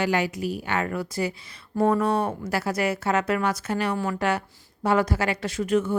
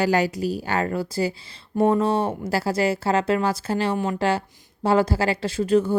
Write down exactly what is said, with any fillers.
Lightly. আর হচ্ছে মনও দেখা যায় খারাপের মাঝখানেও মনটা ভালো থাকার একটা সুযোগ